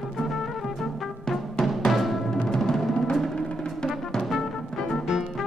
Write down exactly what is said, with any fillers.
(no speech)